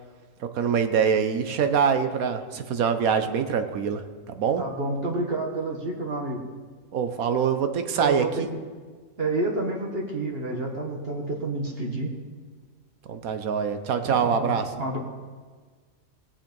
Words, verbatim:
trocando uma ideia aí, chegar aí pra você fazer uma viagem bem tranquila, tá bom? Tá bom, muito obrigado pelas dicas, meu amigo. Ô, falou, eu vou ter que Eu sair vou ter aqui. que. É, eu também vou ter que ir, né? Já tava, tava tentando me despedir. Então tá jóia. Tchau, tchau, um abraço. Um abra-